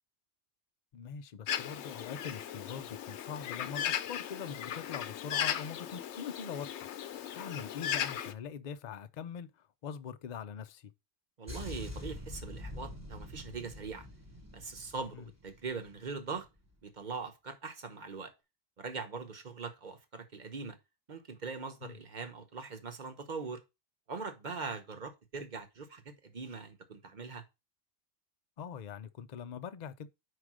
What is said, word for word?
ماشي، بس برضه أوقات الاستيقاظ بيكون صعب لمّا الأفكار كده مش بتطلع بسرعة وما بيكونش في نتيجة واضحة، أعمل إيه بقى عشان ألاقي دافع أكمّل وأصبر كده على نفسي؟ والله طبيعي تحس بالإحباط لو مفيش نتيجة سريعة، بس الصبر إمم. والتجربة من غير ضغط بيطلعوا أفكار أحسن مع الوقت. وراجع برضه شغلك أو أفكارك القديمة، ممكن تلاقي مصدر إمم. إلهام أو تلاحظ مثلا تطور. عمرك بقى جربت ترجع تشوف حاجات قديمة أنت كنت عاملها؟ آه، يعني كنت لمّا بارجع كده